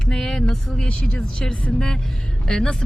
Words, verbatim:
neye, nasıl yaşayacağız içerisinde, nasıl